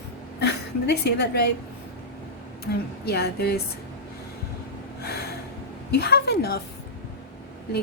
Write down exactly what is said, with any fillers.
Did I say that right? Um, yeah, there's, you have enough, like,